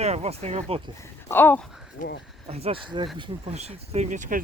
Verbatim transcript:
Ja własnej roboty. O! No, a zacznę, jakbyśmy poszli tutaj mieszkać